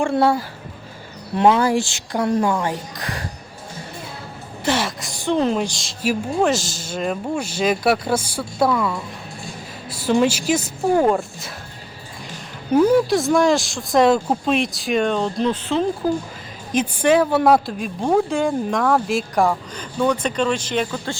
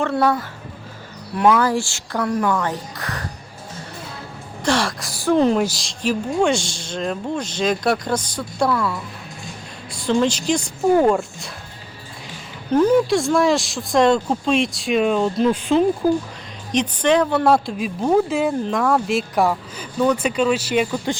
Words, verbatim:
Чорна маєчка Nike. Так, сумочки, боже, боже, яка красота. Сумочки спорт. Ну, ти знаєш, що це купити одну сумку, і це вона тобі буде на віка. Ну, це, коротше, як ото